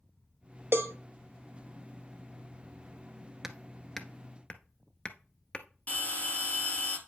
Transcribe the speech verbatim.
(no speech)